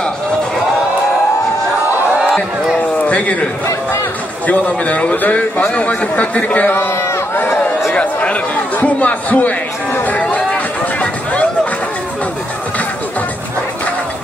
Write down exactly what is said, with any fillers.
대기를 기원합니다. 여러분들 많은 관심 부탁드릴게요. 푸마 스웨이